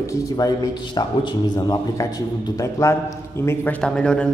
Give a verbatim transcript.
aqui que vai meio que estar otimizando o aplicativo do teclado e meio que vai estar melhorando